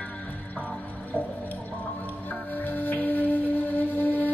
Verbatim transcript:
(no speech)